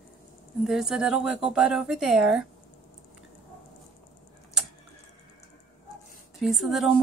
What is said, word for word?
And there's a little wiggle bud over there. Three's a little more.